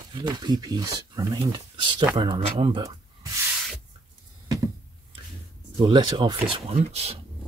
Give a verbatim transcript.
The little peepees remained stubborn on that one, but we'll let it off this once.